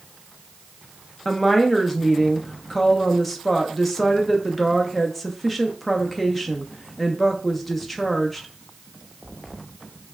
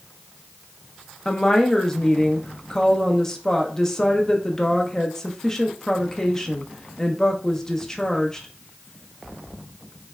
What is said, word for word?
A miners' meeting called on the spot decided that the dog had sufficient provocation and Buck was discharged.